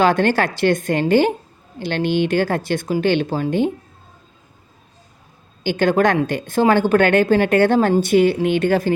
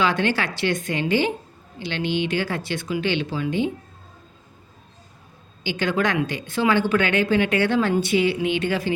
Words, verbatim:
క్లాత్ని కట్ చేసేయండి. ఇలా నీట్గా కట్ చేసుకుంటూ వెళ్ళిపోండి. ఇక్కడ కూడా అంతే. సో మనకు ఇప్పుడు రెడీ అయిపోయినట్టే కదా, మంచి నీట్గా ఫినిష్